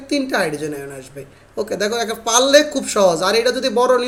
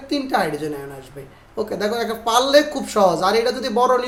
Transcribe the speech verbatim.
তিনটা hydrogen ion আসবে। ওকে, দেখো একটা পারলে খুব সহজ। আর এটা যদি বড়